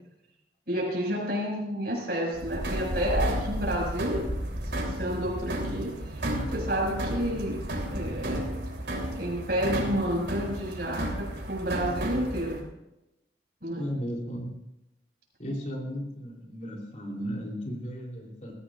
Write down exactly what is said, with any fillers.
E aqui já tem em excesso, né? Tem até aqui no Brasil, se você andou por aqui, você sabe que é, quem pede manga de jaca no Brasil inteiro. Né? É mesmo. Isso é muito engraçado, né? A gente vê essa